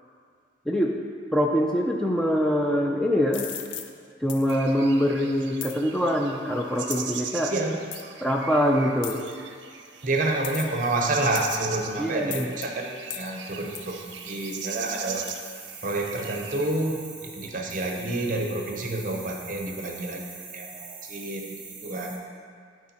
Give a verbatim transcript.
Jadi provinsi itu cuman ini ya, cuma memberi ketentuan kalau provinsi kita iya. berapa gitu. Dia kan namanya pengawasan lah, turun sampai iya. dari pusat kan ya, turun untuk di misalnya ada proyek tertentu dikasih lagi dari provinsi ke kabupaten dibagi lagi ya, gitu kan.